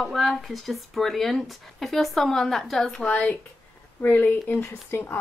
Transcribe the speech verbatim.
artwork is just brilliant. If you're someone that does like really interesting